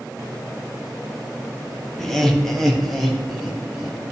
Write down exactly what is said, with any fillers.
(no speech)